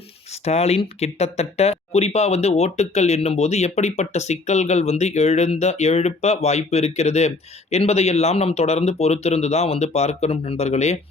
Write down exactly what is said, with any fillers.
ஸ்டாலின் கிட்டத்தட்ட குறிப்பாக வந்து ஓட்டுக்கள் என்னும்போது எப்படிப்பட்ட சிக்கல்கள் வந்து எழுந்த எழுப்ப வாய்ப்பு இருக்கிறது என்பதையெல்லாம் நாம் தொடர்ந்து பொறுத்திருந்து தான் வந்து பார்க்கணும் நண்பர்களே.